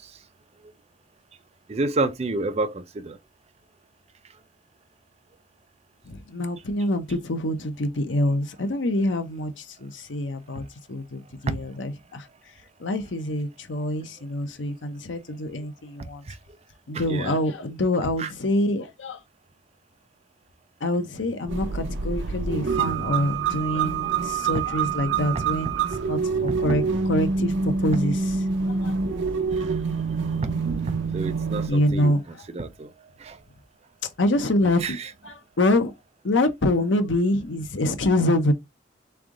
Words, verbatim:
Is this something you ever consider? My opinion on people who do B B Ls. I don't really have much to say about it who do B B Ls. I, ah, life is a choice, you know, so you can decide to do anything you want. Though I, Yeah. w- though I would say, I would say I'm not categorically a fan of doing surgeries like that when it's not for correct corrective purposes. So it's not You something you know, consider at all. I just feel like, well, lipo maybe is excusable,